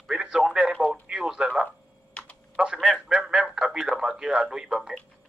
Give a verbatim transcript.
beni zonde ai ba udiyo zala parce même même même Kabila malgré anoyiba mais